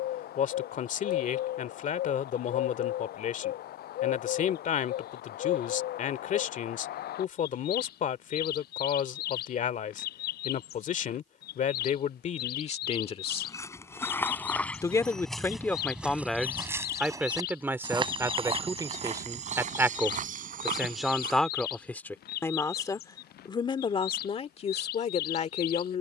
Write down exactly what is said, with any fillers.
was to conciliate and flatter the Mohammedan population, and at the same time to put the Jews and Christians, who for the most part favor the cause of the Allies, in a position where they would be least dangerous. Together with twenty of my comrades, I presented myself at the recruiting station at Acco, the Saint Jean d'Acre of history. My master, remember last night you swaggered like a young